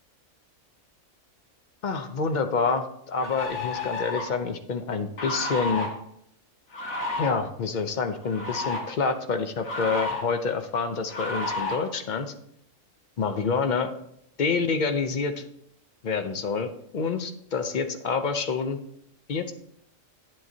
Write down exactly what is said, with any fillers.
Ach, wunderbar. Aber ich muss ganz ehrlich sagen, ich bin ein bisschen, ja, wie soll ich sagen, ich bin ein bisschen platt, weil ich habe äh, heute erfahren, dass bei uns in Deutschland Marihuana delegalisiert werden soll und das jetzt aber schon jetzt.